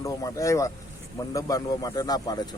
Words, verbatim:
માટે આવ્યા મંડપ બાંધવા માટે ના પાડે છે।